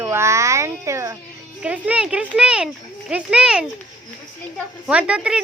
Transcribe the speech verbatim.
One, two. Chrislyn, Chrislyn, Chrislyn. One, two, three.